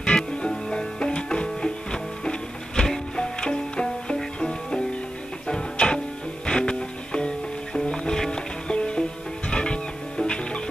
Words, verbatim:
(no speech)